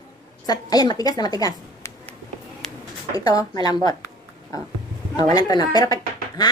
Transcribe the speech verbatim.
Sa, ayan, matigas na matigas. Ito, malambot. Oh, oh walang tunog. Pero pag, ha?